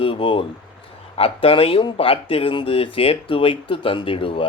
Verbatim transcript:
போல் அத்தனையும் பார்த்திருந்து சேர்த்து வைத்து தந்திடுவார்.